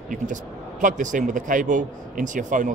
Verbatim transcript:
You can just plug this in with a cable into your phone or